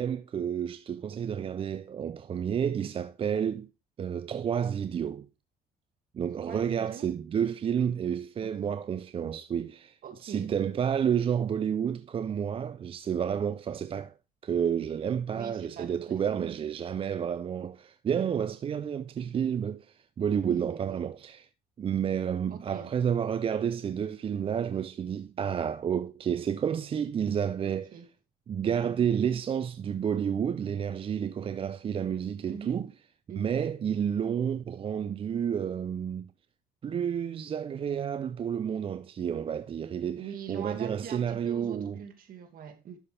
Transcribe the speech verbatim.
film que je te conseille de regarder en premier, il s'appelle euh, Trois idiots. Donc Trois regarde ces idiots? deux films et fais-moi confiance, oui. Ok. Si t'aimes pas le genre Bollywood comme moi, c'est vraiment, enfin c'est pas que je l'aime Oui, pas, c'est j'essaie pas d'être ton ouvert, mais film. j'ai jamais vraiment, bien, on va se regarder un petit film Bollywood, non, pas vraiment. Mais euh, Ok. après avoir regardé ces deux films-là, je me suis dit, ah, ok, c'est comme si ils avaient Ok. gardé l'essence du Bollywood, l'énergie, les chorégraphies, la musique et tout, Mhm. mais ils l'ont rendu euh, plus agréable pour le monde entier, on va dire. Il est, Oui, ils on l'ont va dire un adapté un petit peu aux scénario autres où cultures, ouais. Mm.